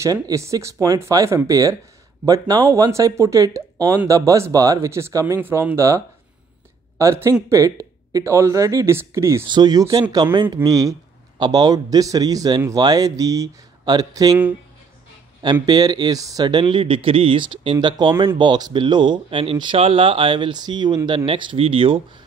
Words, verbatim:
is six point five ampere, but now once I put it on the bus bar which is coming from the earthing pit, it already decreased. So you can comment me about this reason why the earthing ampere is suddenly decreased in the comment box below, and inshallah I will see you in the next video